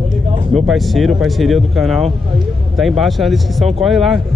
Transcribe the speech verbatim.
meu parceiro, parceria do canal, tá embaixo na descrição, corre lá.